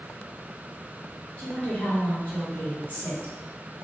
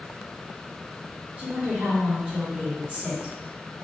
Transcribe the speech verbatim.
two hundred how long till we would sit?